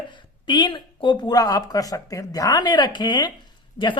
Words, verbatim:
तीन को पूरा आप कर सकते हैं। ध्यान ये रखें, जैसा